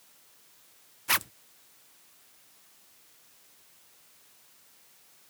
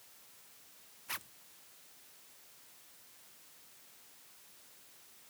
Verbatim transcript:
(no speech)